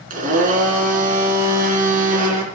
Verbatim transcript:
(no speech)